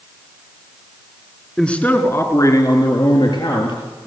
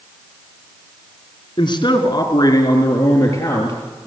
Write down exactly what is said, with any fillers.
Instead of operating on their own account